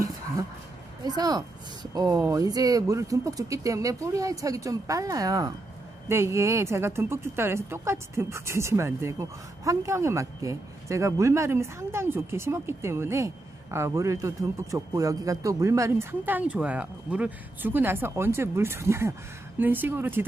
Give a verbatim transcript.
그래서 어 이제 물을 듬뿍 줬기 때문에 뿌리 활착이 좀 빨라요. 근데 이게 제가 듬뿍 줬다 그래서 똑같이 듬뿍 주시면 안 되고 환경에 맞게 제가 물마름이 상당히 좋게 심었기 때문에 아, 물을 또 듬뿍 줬고, 여기가 또 물마름이 상당히 좋아요. 물을 주고 나서 언제 물 주냐는 식으로 뒤